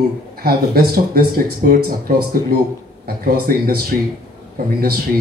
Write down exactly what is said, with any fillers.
have the best of best experts across the globe, across the industry, from industry